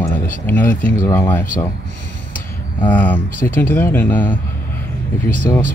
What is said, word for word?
and other, and other things around life. So um, stay tuned to that, and uh, if you're still